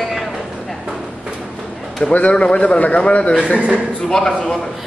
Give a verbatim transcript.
¿Te puedes dar una vuelta para la cámara? ¿Te ves sexy? Sus botas, sus botas.